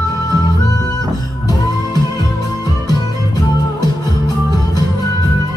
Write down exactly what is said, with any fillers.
(no speech)